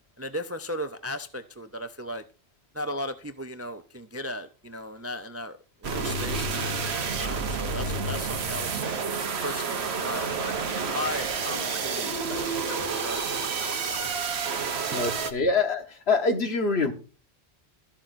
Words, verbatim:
and a different sort of aspect to it that I feel like not a lot of people, you know, can get at, you know, in that in that you know, space and that, in that zone. So that's that's something I would say personally, uh, in my um, opinion, that I think that was done. Okay. Uh, uh, did you read